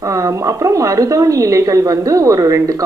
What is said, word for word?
அப்புறம் மருதாணி இலைகள் வந்து ஒரு ரெண்டு